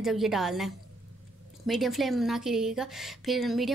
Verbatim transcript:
जब ये डालना है मीडियम फ्लेम ना कीजिएगा, फिर मीडियम